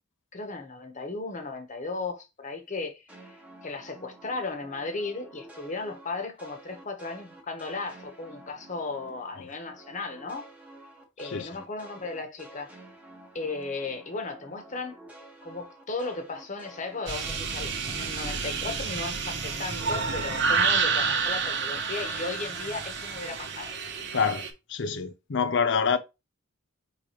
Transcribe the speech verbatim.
creo que en el noventa y uno, noventa y dos, por ahí que, que la secuestraron en Madrid y estuvieron los padres como tres, cuatro años buscándola. Fue como un caso a nivel nacional, ¿no? Eh, sí, no sí. me acuerdo el nombre de la chica. Eh, y bueno, te muestran como todo lo que pasó en esa época. En el noventa y cuatro no hace tanto, pero cómo lo comenzó la tecnología y hoy en día eso no hubiera pasado. Claro, sí, sí. No, claro, ahora